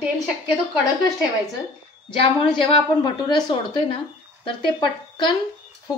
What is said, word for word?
तेल शक्यतो कडकच ठेवायचं, ज्यामुळे जेव्हा आपण भटुरे सोडतोय ना तर ते पटकन